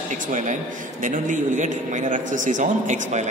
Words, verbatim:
xy line, then only you will get minor axis is on xy line.